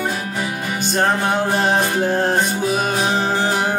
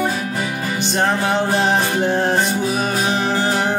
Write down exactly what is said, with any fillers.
Somehow last last word.